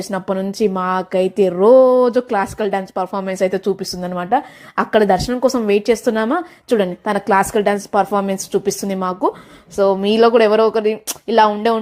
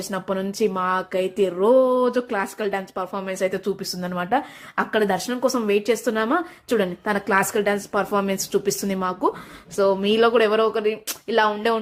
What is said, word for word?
చేసినప్పటి నుంచి మాకైతే రోజు క్లాసికల్ డాన్స్ పర్ఫార్మెన్స్ అయితే చూపిస్తుంది అనమాట. అక్కడ దర్శనం కోసం వెయిట్ చేస్తున్నామా, చూడండి తన క్లాసికల్ డాన్స్ పర్ఫార్మెన్స్ చూపిస్తుంది మాకు. సో మీలో కూడా ఎవరో ఒకరి ఇలా ఉండే